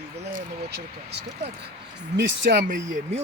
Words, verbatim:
Вілея Новочеркаська. Так, місцями є